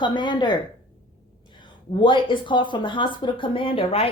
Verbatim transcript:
commander. What is called from the hospital commander, right?